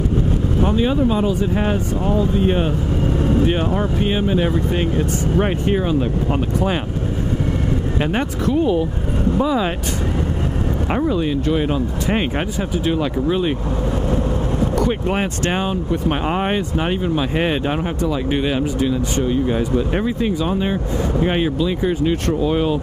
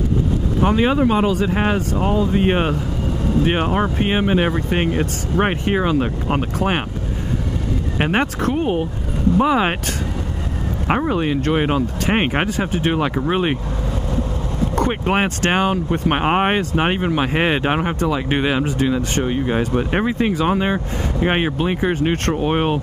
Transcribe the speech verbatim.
On the other models, it has all the uh, the uh, R P M and everything. It's right here on the on the clamp, and that's cool. But I really enjoy it on the tank. I just have to do like a really quick glance down with my eyes, not even my head. I don't have to like do that. I'm just doing that to show you guys. But everything's on there. You got your blinkers, neutral oil,